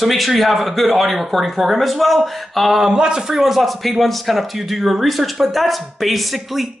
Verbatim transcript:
So make sure you have a good audio recording program as well. Um, lots of free ones, lots of paid ones. It's kind of up to you to do your own research, but that's basically